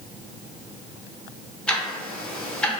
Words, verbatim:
(no speech)